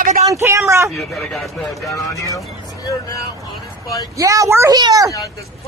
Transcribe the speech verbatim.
Have it on camera. You got a guy pull it down on you? He's here now on his bike. Yeah, we're here.